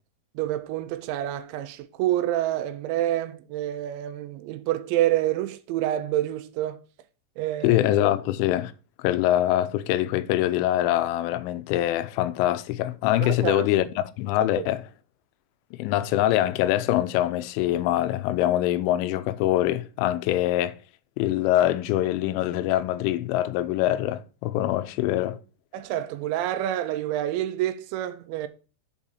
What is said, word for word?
dove appunto c'era Khan Shoukour, Emre, ehm, il portiere Rush Tureb, giusto? Sì, Eh, esatto, sì. Quella Turchia di quei periodi là era veramente fantastica. Anche se devo dire, il nazionale, il nazionale anche adesso non siamo messi male. Abbiamo dei buoni giocatori. Anche il gioiellino del Real Madrid, Arda Güler, lo conosci, vero? eh certo, Guler, la Juve a Ildiz, eh,